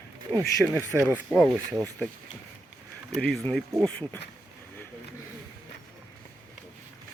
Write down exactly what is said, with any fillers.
Ну, ще не все розклалося, ось так різний посуд.